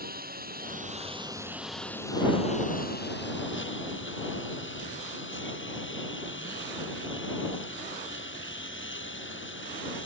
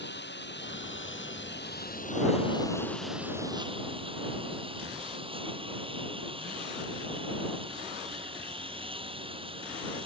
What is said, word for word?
(no speech)